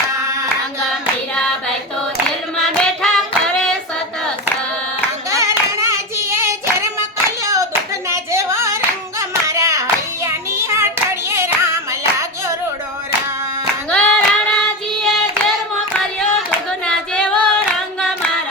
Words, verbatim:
સત્સંગ મીરાબાઈ તો જેલમાં બેઠા કરે સત્સંગ રણાજીએ જન્મ કર્યો દૂધના જેવો રંગ મારા હૈયાની હાથડીએ રામ લાગ્યો રૂડો રંગ